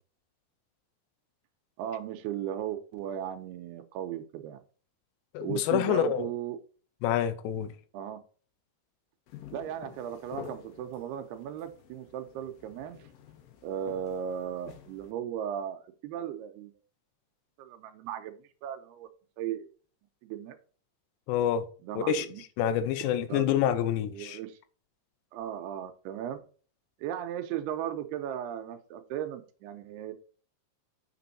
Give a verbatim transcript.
اه مش اللي هو يعني قوي وكده يعني. وفي بصراحة أنا برضو. معاك، قول. اه لا يعني عشان انا بكلمك عن مسلسلات رمضان اكمل لك في مسلسل كمان. آه اللي هو في بقى المسلسل اللي ما عجبنيش بقى اللي هو اسمه سيء نصيب الناس. اه، ده ما وإيش ما عجبنيش. عجبنيش، أنا الاتنين دول ما عجبونيش. وايش. اه اه تمام. يعني ايش إيش ده برضو كده نفس اصل هي يعني